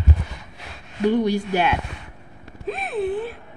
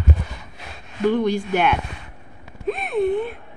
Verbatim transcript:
Blue is dead.